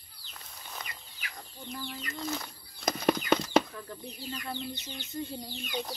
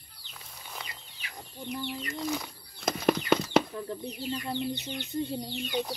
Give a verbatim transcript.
Hapon na ngayon. Kagabihin na kami ni Susi. Hinahintay ko